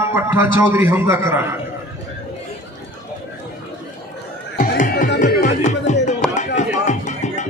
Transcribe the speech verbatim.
पट्टा चौधरी हमदा करा